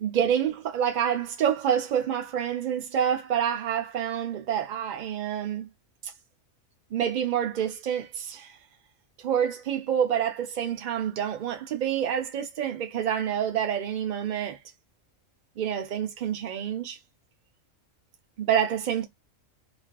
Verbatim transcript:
getting like I'm still close with my friends and stuff, but I have found that I am maybe more distant towards people, but at the same time don't want to be as distant because I know that at any moment, you know, things can change. But at the same